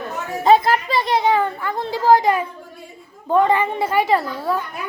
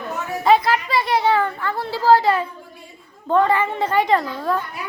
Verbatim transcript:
এই কাটবে কে কারণ আগুন দিব ওইটাই বড় আগুন দেখাইতে হলো দাদা।